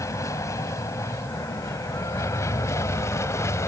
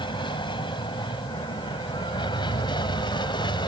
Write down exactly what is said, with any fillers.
(no speech)